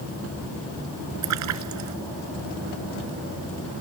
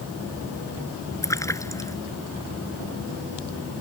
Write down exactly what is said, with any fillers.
(no speech)